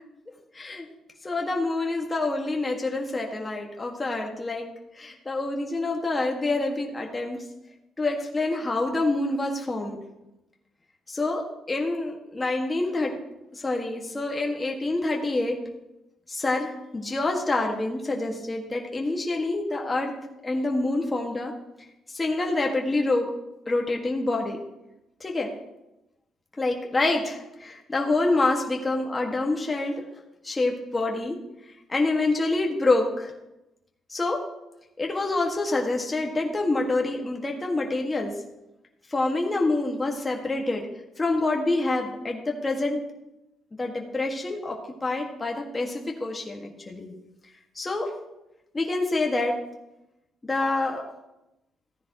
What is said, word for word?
So the moon is the only natural satellite of the earth. Like the origin of the earth, there have been attempts to explain how the moon was formed. So in nineteen thirty, sorry, so in eighteen thirty-eight, Sir George Darwin suggested that initially the Earth and the Moon formed a single rapidly ro- rotating body. ठीक है? Like right, the whole mass became a dome-shelled shaped body, and eventually it broke. So it was also suggested that the matori- that the materials forming the moon was separated from what we have at the present, the depression occupied by the Pacific Ocean actually. So we can say that the